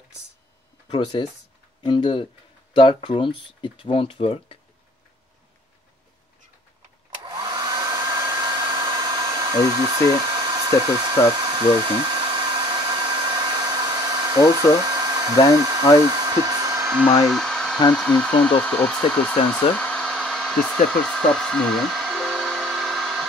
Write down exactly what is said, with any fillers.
process. In the dark rooms it won't work. As you see, stepper start working. Also, when I put my hand in front of the obstacle sensor, the stepper stops moving.